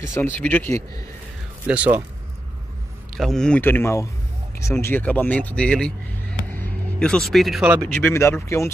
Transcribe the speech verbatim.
descrição desse vídeo aqui. Olha só, carro muito animal, questão de acabamento dele. Eu sou suspeito de falar de B M W porque é um dos